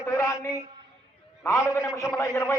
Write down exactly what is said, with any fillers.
దూరాన్ని నాలుగు నిమిషముల ఇరవై